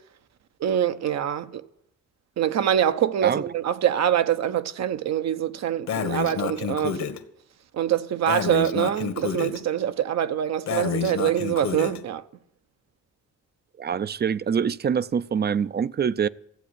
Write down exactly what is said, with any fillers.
Hm, ja. Und dann kann man ja auch gucken, dass Ja? man auf der Arbeit das einfach trennt, irgendwie so trennt, Batteries Arbeit not und, ähm, included. und das Private, Batteries not ne? Dass man sich included. dann nicht auf der Arbeit über irgendwas Privates Batteries unterhält oder not irgendwie sowas, ne? included. Ja. Ja, das ist schwierig. Also, ich kenne das nur von meinem Onkel, der